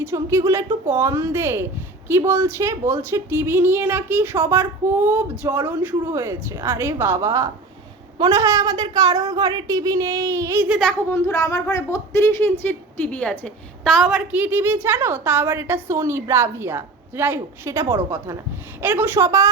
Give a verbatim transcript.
চুমকিগুলো একটু কম দে। কি বলছে বলছে টিভি নিয়ে নাকি সবার খুব জ্বলন শুরু হয়েছে। আরে বাবা, মনে হয় আমাদের কারোর ঘরে টিভি নেই। এই যে দেখো বন্ধুরা, আমার ঘরে বত্রিশ ইঞ্চির টিভি আছে। তা আবার কি টিভি জানো? তা আবার এটা সোনি ব্রাভিয়া। যাই হোক, সেটা বড় কথা না। এরকম সবার